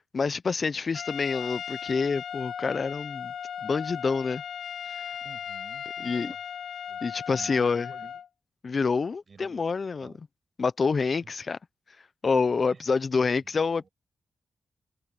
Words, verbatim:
Mas, tipo assim, é difícil também, porque, pô, o cara era um bandidão, né? Uhum. E, Nossa, e tipo assim, ó, virou ali, virou o virou ali. demônio, né, mano? Matou o Hanks, cara. O, o episódio do Hanks é o